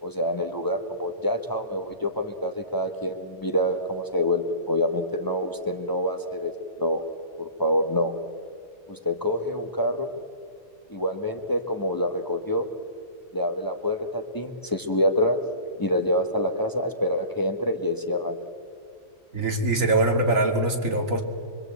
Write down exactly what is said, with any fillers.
O sea, en el lugar, como ya, chao, me voy yo para mi casa y cada quien mira cómo se devuelve. Obviamente no, usted no va a hacer eso. No, por favor, no. Usted coge un carro, igualmente como la recogió, le abre la puerta, tin, se sube atrás y la lleva hasta la casa a esperar a que entre y ahí sí arranca. Y, lis- y sería bueno preparar algunos piropos